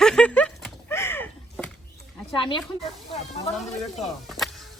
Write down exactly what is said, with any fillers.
আচ্ছা আমি এখন